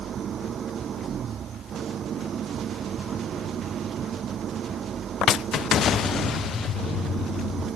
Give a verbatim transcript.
(no speech)